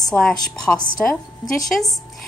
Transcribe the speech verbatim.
slash pasta dishes.